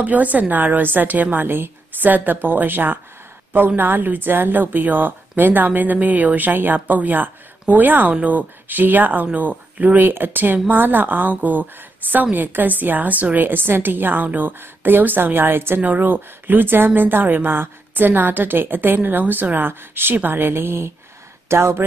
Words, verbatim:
ပြောစင်တာတော့ဇက်ထဲမှာလေဇက်သဘောအရာပုံနာလူကျန်းလှုပ်ပြီးတော့မင်းသားမင်းသမီးတွေကိုရိုက်ရပုတ်ရငိုရအောင်လို့ရီရအောင်လို့လူတွေအထင်မှားလောက်အောင်ကိုစောင့်မြင်ကက်စရာဆိုတဲ့အစင်တရအောင်လို့တရုပ်ဆောင်ရတဲ့ကျွန်တော်တို့လူကျန်းမင်းသားတွေမှာကျင်နာတတ်တဲ့အသေးနှလုံးဆိုတာရှိပါတယ်လေဒါ